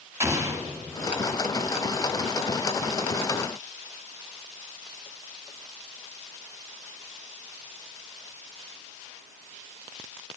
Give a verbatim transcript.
(no speech)